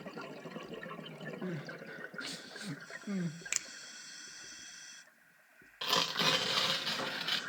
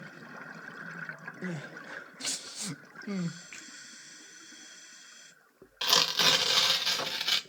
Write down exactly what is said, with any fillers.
Mm.